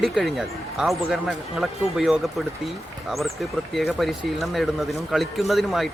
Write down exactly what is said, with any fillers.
കഴിഞ്ഞാൽ ആ ഉപകരണങ്ങളൊക്കെ ഉപയോഗപ്പെടുത്തി അവർക്ക് പ്രത്യേക പരിശീലനം നേടുന്നതിനും കളിക്കുന്നതിനുമായി